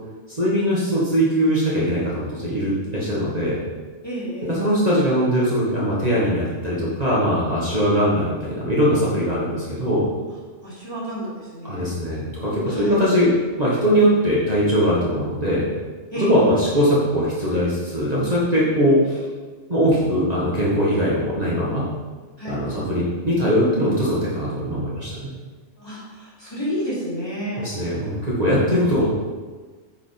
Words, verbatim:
睡眠の質を追求しなきゃいけない方も当然いるいらっしゃるので、ええ、その人たちが飲んでるその、まあ、テアニンやったりとか、まあ、アシュワガンダみたいないろんなサプリがあるんですけど、あ、アシュワガンダですあれでね。すね、とか結構そういう形、まあ、人によって体調があると思うので、そこはまあ試行錯誤が必要でありつつ、でもそうやってこう、まあ、大きくあの健康被害もないまま、あはい。のサプリに頼るっていうのも一つの手かなと今思いましたね。あ、それいいですね。ですね。結構やってると